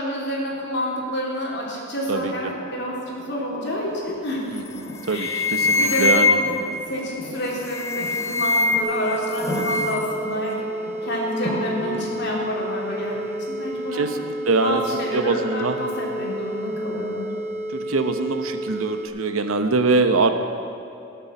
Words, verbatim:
üzerine kullandıklarını açıkça Tabii ki. söylemek birazcık zor olacağı için Hı hı. Tabii ki, bir kesinlikle de yani. bu seçim süreçlerindeki kullandıkları araçların da aslında hep kendi ceplerinden çıkmayan paralarla geldiği için mecburen Kesinlikle yani bazı Türkiye şeyleri bazında pes etmek durumunda kalıyorlar. Türkiye bazında bu şekilde örtülüyor genelde ve ar